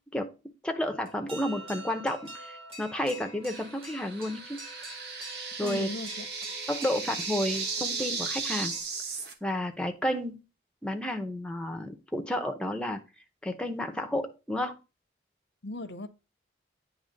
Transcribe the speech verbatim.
Kiểu, chất lượng sản phẩm cũng là một phần quan trọng, nó thay cả cái việc chăm sóc khách hàng luôn ấy chứ. Rồi Ừm, đúng rồi chị ạ. tốc độ phản hồi thông tin của khách hàng và cái kênh bán hàng, ờ, phụ trợ đó là cái kênh mạng xã hội, đúng không? Đúng rồi, đúng rồi.